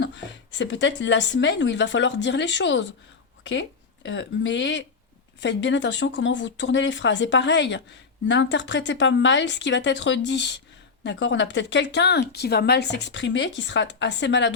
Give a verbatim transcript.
c'est peut-être la semaine où il va falloir dire les choses, ok ? euh, Mais faites bien attention comment vous tournez les phrases. Et pareil, n'interprétez pas mal ce qui va être dit, d'accord ? On a peut-être quelqu'un qui va mal s'exprimer, qui sera assez maladroit.